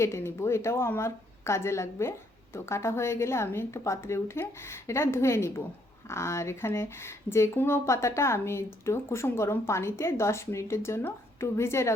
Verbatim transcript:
কেটে নিব, এটাও আমার কাজে লাগবে। তো কাটা হয়ে গেলে আমি একটা পাত্রে উঠে এটা ধুয়ে নিব। আর এখানে যে কুমড়ো পাতাটা আমি একটু কুসুম গরম পানিতে দশ মিনিটের জন্য একটু ভিজে রাখবো।